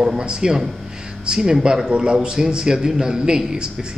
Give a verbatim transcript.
formación. Sin embargo, la ausencia de una ley específica